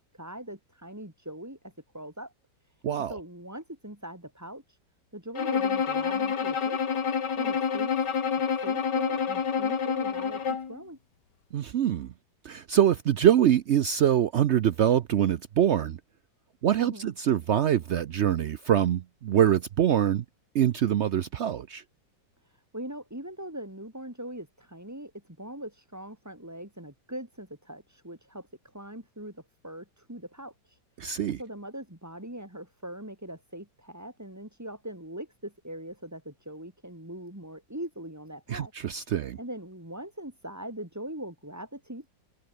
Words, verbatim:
guide the tiny Joey as it crawls up. And so Wow. once it's inside the pouch, the Joey will then grab onto a hook and it stays safe and peaceful while it keeps growing. Hmm. So if the joey is so underdeveloped when it's born, what helps Mhm. it survive that journey from where it's born into the mother's pouch? Well, you know, even though the newborn Joey is tiny, it's born with strong front legs and a good sense of touch, which helps it climb through the fur to the pouch. I And so see. the mother's body and her fur make it a safe path, and then she often licks this area so that the Joey can move more easily on that path. Interesting. And then once inside, the Joey will grab the teeth